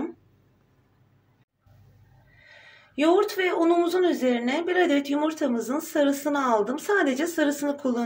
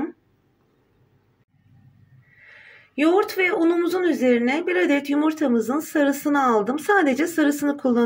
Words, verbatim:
Yoğurt ve unumuzun üzerine bir adet yumurtamızın sarısını aldım. Sadece sarısını kullanıyorum.